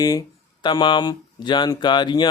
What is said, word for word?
तमाम जानकारियाँ